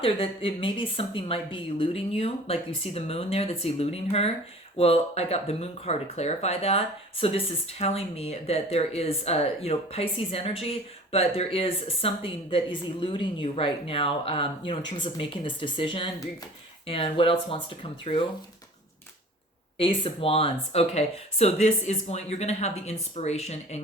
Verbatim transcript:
there that it maybe something might be eluding you, like you see the moon there that's eluding her. Well, I got the moon card to clarify that. So this is telling me that there is, uh, you know, Pisces energy, but there is something that is eluding you right now, um, you know, in terms of making this decision. And what else wants to come through? Ace of Wands. Okay, so this is going, you're going to have the inspiration and